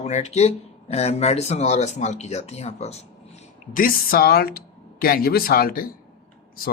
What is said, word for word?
Carbonate के medicine वगैरह इस्तेमाल की जाती है यहाँ पास। दिस साल्ट कैन, ये भी साल्ट है,